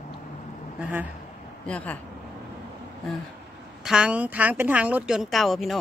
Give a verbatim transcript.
นะคะเนี่ยค่ะทางทางเป็นทางรถยนต์เก่าพี่น้อง